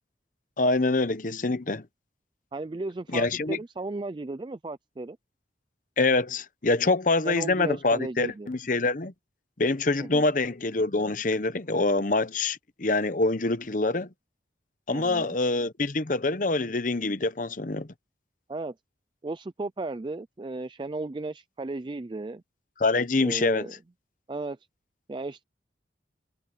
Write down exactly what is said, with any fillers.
Aynen öyle, kesinlikle. Hani biliyorsun Ya Fatih şimdi Terim savunmacıydı değil mi Fatih Terim? evet, ya çok fazla Fener on bir izlemedim yaş Fatih kaleciydi. Terim'in şeylerini. Benim Hı hı. çocukluğuma denk geliyordu onun şeyleri, o maç yani oyunculuk yılları. Hı Ama hı. e, bildiğim kadarıyla öyle dediğin gibi defans oynuyordu. Evet. O stoperdi. Ee, Şenol Güneş kaleciydi. Kaleciymiş, Ee, evet. evet. Yani işte